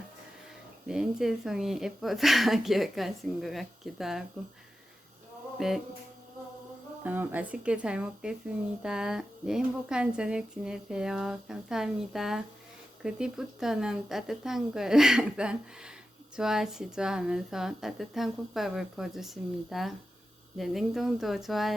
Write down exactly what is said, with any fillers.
렌즈 송이 예뻐서 기억하신 것 같기도 하고. 네, 어, 맛있게 잘 먹겠습니다. 네, 행복한 저녁 지내세요. 감사합니다. 그 뒤부터는 따뜻한 걸 항상 좋아하시죠 하면서 따뜻한 국밥을 퍼주십니다. 네, 냉동도 좋아요.